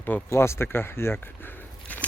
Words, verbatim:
пластика, як